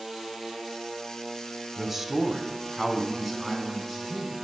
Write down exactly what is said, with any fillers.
The story, How These Islands Came